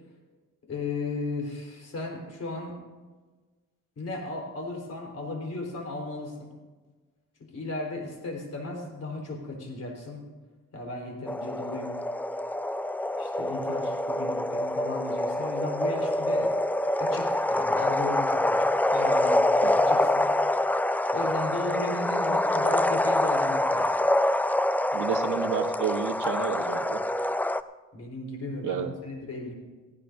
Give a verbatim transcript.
Ee, sen şu an ne al- alırsan, alabiliyorsan almalısın. Çünkü ileride ister istemez daha çok kaçınacaksın. Ya ben yeterince doluyum. İşte yeter bu noktada falan diyeceksin. O yüzden bu yaş bir de açık. Yani algılarım çok açık. Eyvallah. Açıksın. O yüzden doldurabildiğin zaman kontrol etmeye öğrenmek lazım. Bir de senin gibi artık evlilik çağına geldi. Benim gibi mi? Ben Yani senedir evliyim.